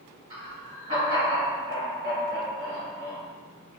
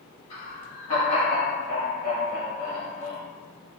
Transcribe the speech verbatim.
(no speech)